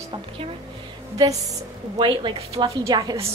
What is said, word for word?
Bump the camera. This white, like, fluffy jacket. This is